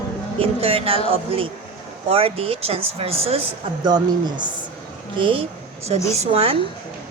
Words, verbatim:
internal oblique or the transversus abdominis. Okay, so this one